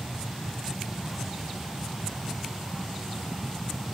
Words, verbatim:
(no speech)